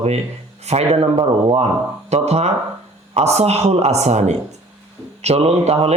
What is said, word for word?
তবে ফায়দা number one তথা আসাহুল আসানিদ। চলুন তাহলে